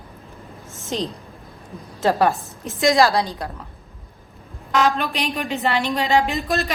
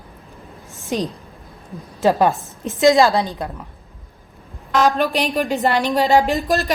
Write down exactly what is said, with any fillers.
सी, बस इससे ज़्यादा नहीं करना। आप लोग कहीं कोई डिज़ाइनिंग वगैरह बिल्कुल